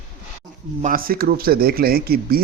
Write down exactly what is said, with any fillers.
मासिक रूप से देख लें कि बीस